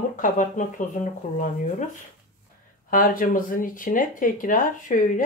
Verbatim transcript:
Hamur kabartma tozunu kullanıyoruz. Harcımızın içine tekrar şöyle